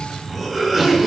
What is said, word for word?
(no speech)